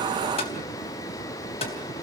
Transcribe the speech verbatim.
(no speech)